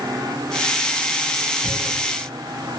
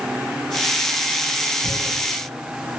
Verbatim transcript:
(no speech)